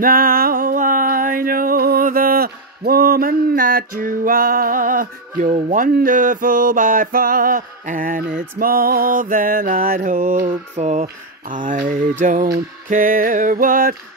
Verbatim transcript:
Now I know the woman that you are. You're wonderful by far, and it's more than I'd hoped for. I don't care what